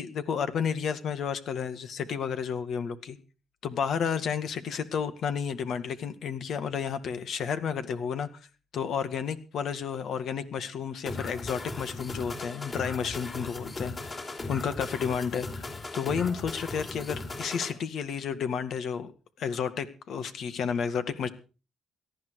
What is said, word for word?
देखो urban areas में जो आजकल है, सिटी वगैरह जो होगी हम लोग की, तो बाहर अगर जाएंगे सिटी से तो उतना नहीं है डिमांड, लेकिन इंडिया मतलब यहाँ पे शहर में अगर देखोगे ना, तो ऑर्गेनिक वाला जो है, ऑर्गेनिक मशरूम्स या फिर एक्जॉटिक मशरूम जो होते हैं, ड्राई मशरूम जिनको बोलते हैं, उनका काफ़ी डिमांड है। तो वही हम सोच रहे थे यार कि अगर इसी सिटी के लिए जो डिमांड है, जो एक्जॉटिक उसकी क्या नाम है, एक्जॉटिक